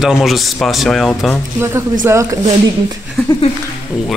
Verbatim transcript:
Dal môže spásť aj auto. No kako bi izgledao da je dignut.